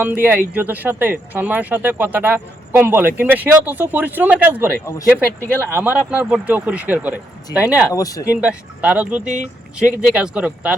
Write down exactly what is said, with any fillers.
দিয়ে ইজ্জতের সাথে সম্মানের সাথে কথাটা কম বলে, কিংবা সে অথচ পরিশ্রমের কাজ করে, সে প্র্যাকটিক্যাল আমার আপনার বর্জ্য পরিষ্কার করে, তাই না? কিংবা তারা যদি সে যে কাজ করে তার